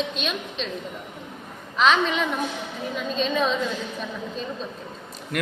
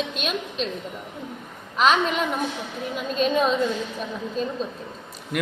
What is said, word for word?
ಅಂತ ಕೇಳಿದ್ರು. ಆಮೇಲೆ ನಮ್ಗೆ ಗೊತ್ತಿಲ್ಲ, ನನಗೇನು ಅವ್ರು ಹೇಳ್ತಾರೆ, ನನಗೇನು ಗೊತ್ತಿಲ್ಲ.